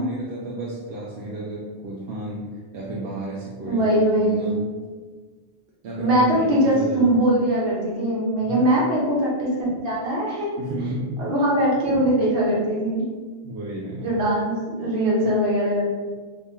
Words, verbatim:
नहीं रहता था, बस क्लास में इधर-उधर कूद-फान या फिर बाहर ऐसे कोई वही, वही। घूमना या फिर मैं तो क्रिकेट टीचर से झूठ खेलना। बोल दिया करती थी। मैं क्या मैम मेरे को प्रैक्टिस करने जाना है और वहाँ बैठ के उन्हें देखा करती थी, वही ना जो यार। डांस रिहर्सल वगैरह करते थे।